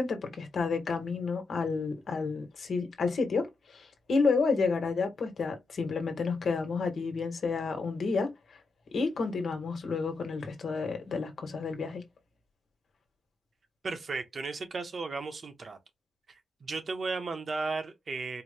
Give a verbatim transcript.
porque está de camino al, al, si- al sitio. Y luego al llegar allá, pues ya simplemente nos quedamos allí, bien sea un día, y continuamos luego con el resto de, de las cosas del viaje. Perfecto, en ese caso hagamos un trato. Yo te voy a mandar eh,